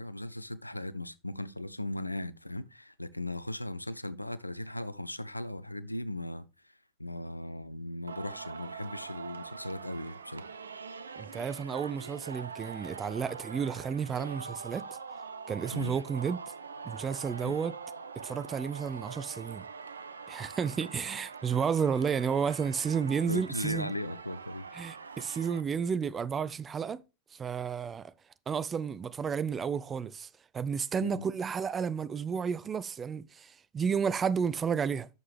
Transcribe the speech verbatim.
مسلسل ست حلقات مثلا ممكن اخلصهم وانا قاعد فاهم. لكن اخش على مسلسل بقى تلاتين حلقه و15 حلقه والحاجات دي ما ما ما بروحش، ما بحبش المسلسلات قوي بصراحه. انت عارف انا اول مسلسل يمكن اتعلقت بيه ودخلني في عالم المسلسلات كان اسمه ذا ووكينج ديد. المسلسل دوت اتفرجت عليه مثلا من عشر سنين. يعني مش بهزر والله. يعني هو مثلا السيزون بينزل اتفرج السيزون عليه او كده فاهم. السيزون بينزل بيبقى اربعة وعشرين حلقة. فأنا أصلا بتفرج عليه من الأول خالص، فبنستنى كل حلقة لما الأسبوع يخلص يعني يجي يوم الأحد ونتفرج عليها.